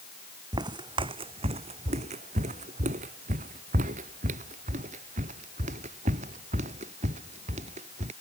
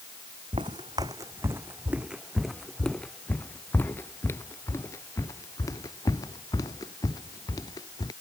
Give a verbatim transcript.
(no speech)